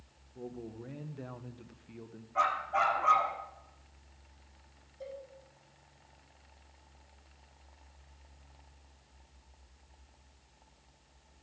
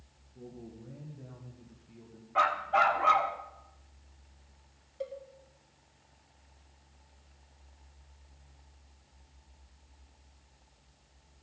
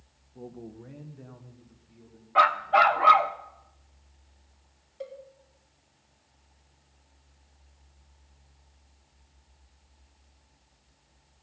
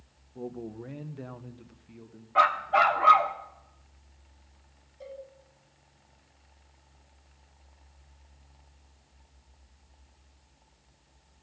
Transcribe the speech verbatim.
Bobo ran down into the field and...